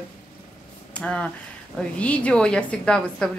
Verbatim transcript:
видео я всегда выставляю